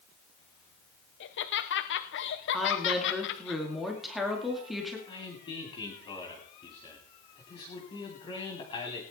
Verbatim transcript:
I led her through more terrible future... I am thinking, Cora, he said, that this would be a grand ally